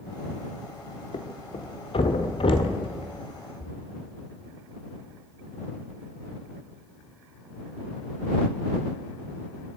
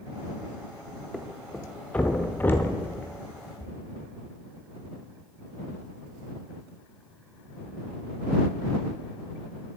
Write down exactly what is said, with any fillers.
(no speech)